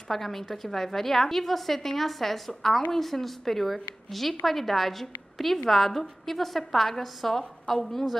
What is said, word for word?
de pagamento aqui vai variar. E você tem acesso a um ensino superior de qualidade, privado, e você paga só alguns